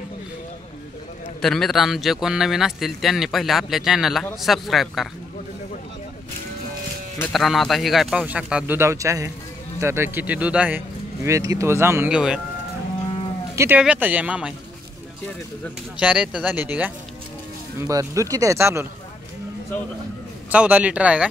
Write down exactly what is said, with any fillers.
तर मित्रांनो, जे कोण नवीन असतील त्यांनी पहिले आपल्या चॅनलला सबस्क्राईब करा. मित्रांनो, आता ही गाय पाहू शकता दुधावची आहे. तर किती दूध आहे, वेद किती जाणून घेऊया. किती वेळ वेताची आहे मामा? चार येत झाली ती काय? बरं, दूध किती आहे चालू? चौदा लिटर आहे काय?